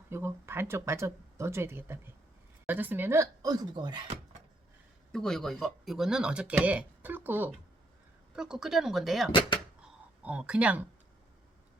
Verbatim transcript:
요거 반쪽 마저 넣어줘야 되겠다. 넣어줬으면은 어이구 무거워라. 요거 요거 이거 요거는 어저께 풀국 풀국 끓여놓은 건데요. 어 그냥